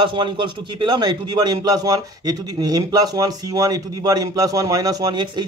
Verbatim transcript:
plus one equals to কি পেলাম না এ to the power M plus one A to the M plus one C one A to the power M plus one minus one x এই